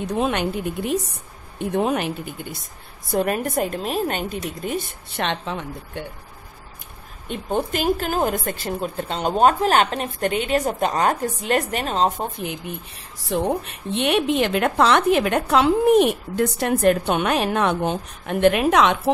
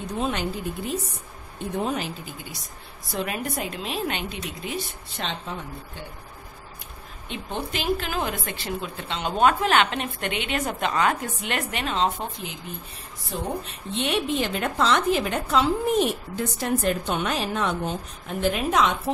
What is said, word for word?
இதுவும் ninety degrees, இதுவும் ninety degrees. So ரெண்டு சைடுமே ninety degrees ஷார்ப்பா வந்திருக்கு. இப்போ thinkனு ஒரு செக்ஷன் கொடுத்திருக்காங்க. What will happen if the radius of the arc is less than half of A B? So A B விட பாதியை விட கம்மி distance எடுத்தோம்னா என்ன ஆகும்? அந்த ரெண்டு ஆர்க்கும்